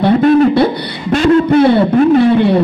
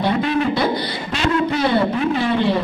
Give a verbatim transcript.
Ada ni tu, dah betul benar.